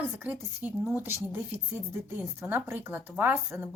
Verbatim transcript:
закрити свій внутрішній дефіцит з дитинства. Наприклад, у вас